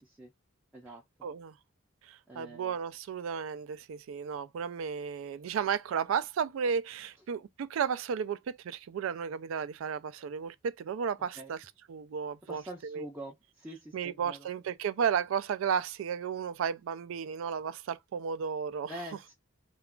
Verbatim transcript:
Sì, sì, esatto. Oh, no. È Ehm buono assolutamente, sì, sì, no, pure a me diciamo ecco la pasta pure più più che la pasta con le polpette, perché pure a noi capitava di fare la pasta con le polpette, proprio la pasta Okay. al sugo a La pasta al volte mi sugo. Sì, sì, mi sì, è riporta vero. in perché poi è la cosa classica che uno fa ai bambini, no, la pasta al pomodoro. Eh s